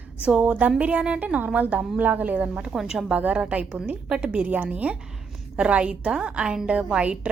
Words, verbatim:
So dum biryani అంటే normal dum లాగా లేదనమాట, కొంచెం బగారా టైప్ ఉంది, బట్ బిర్యానీయే. Raita and white